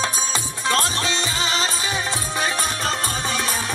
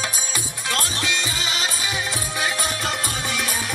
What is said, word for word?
(no speech)